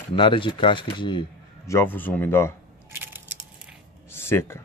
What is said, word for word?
Nada de casca de, de ovos úmidos, ó. Seca.